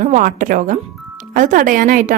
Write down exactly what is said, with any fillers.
വാട്ടരോഗം. അത് തടയാനായിട്ടാണ്